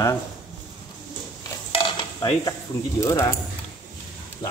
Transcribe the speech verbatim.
Đấy, cắt phần chỉ giữa ra. Đó.